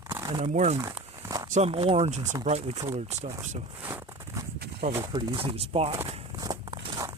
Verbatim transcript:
And I'm wearing some orange and some brightly colored stuff, so probably pretty easy to spot.